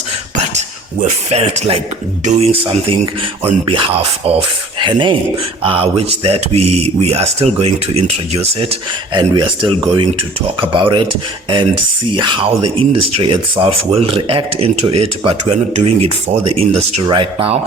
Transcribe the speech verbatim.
but we felt like doing something on behalf of her name, uh, which that we we are still going to introduce it, and we are still going to talk about it and see how the industry itself will react into it. But we are not doing it for the industry right now.